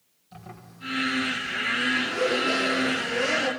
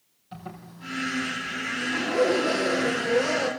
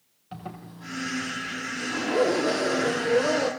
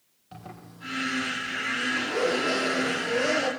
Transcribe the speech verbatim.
(no speech)